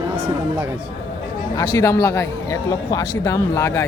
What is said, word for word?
আশি দাম লাগাইছে, আশি দাম লাগায়, এক লক্ষ আশি দাম লাগায়।